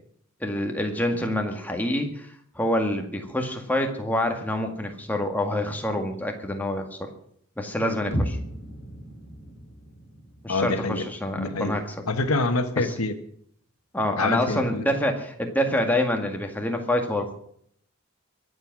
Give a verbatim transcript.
ال الgentleman الحقيقي هو اللي بيخش fight وهو عارف إن هو ممكن يخسره أو هيخسره ومتأكد إن هو هيخسره، بس لازم يخش. مش اه دي شرط أخش حقيقة عشان دي أكون حقيقة هكسب. على فكرة أنا عملت كده بس كتير، اه أنا عملت كده أصلا كتير. الدافع الدافع دايما اللي بيخليني fight هو الخوف.